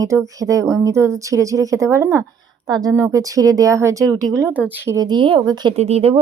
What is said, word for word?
এমনিতেও খেতে এমনিতেও তো ছিঁড়ে ছিঁড়ে খেতে পারে না, তার জন্য ওকে ছিঁড়ে দেওয়া হয়েছে রুটিগুলো। তো ছিঁড়ে দিয়ে ওকে খেতে দিয়ে দেবো।